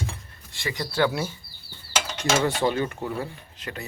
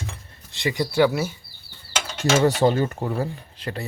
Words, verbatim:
সেক্ষেত্রে আপনি কীভাবে সলিউট করবেন সেটাই